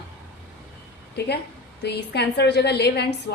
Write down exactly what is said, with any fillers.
ठीक है, तो इसका आंसर हो जाएगा लिव एंड